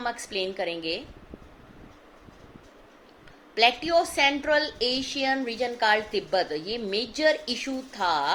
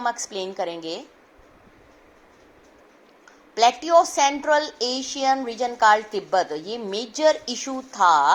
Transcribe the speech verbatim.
हम एक्सप्लेन करेंगे। प्लेटियो central Asian region called Tibet, ये मेजर इशू था